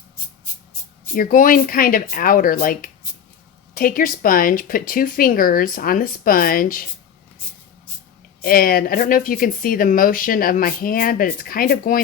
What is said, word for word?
you're going kind of outer, like take your sponge, put two fingers on the sponge, and I don't know if you can see the motion of my hand, but it's kind of going